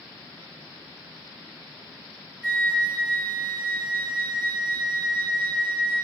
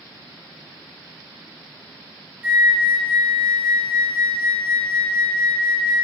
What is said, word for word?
(no speech)